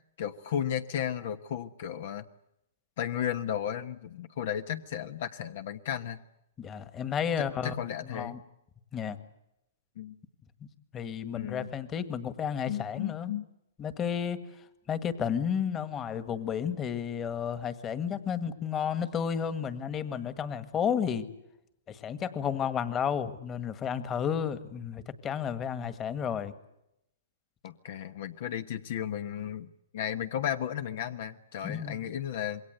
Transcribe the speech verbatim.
kiểu khu Nha Trang rồi khu kiểu ờ, Tây Nguyên đồ ấy, khu đấy chắc sẽ đặc sản là bánh căn ha. Dạ em thấy chắc chắc ờ, có lẽ thế. ngon nha. Ừ. Thì Ừ. mình ra Phan Thiết mình cũng phải ăn hải sản nữa. Mấy cái mấy cái tỉnh ở ngoài vùng biển thì ờ, hải sản chắc nó cũng ngon, nó tươi hơn mình. Anh em mình ở trong thành phố thì hải sản chắc cũng không ngon bằng đâu, nên là phải ăn thử. Ừ, chắc chắn là phải ăn hải sản rồi. Ok, mình cứ đi chiều chiều mình ngày mình có ba bữa này mình ăn mà. Trời ơi, anh nghĩ là